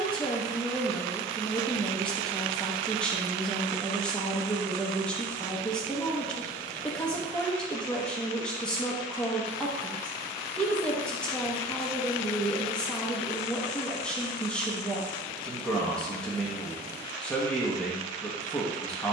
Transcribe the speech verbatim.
So if you remember, you maybe noticed the caliphate dictionaries on the other side of the river which he called his thermometer, because according to the direction which the smoke curled upwards, he was able to tell how the wind blew and decided in what direction he should walk. The grass seemed to mingle, so yielding that the foot was hard.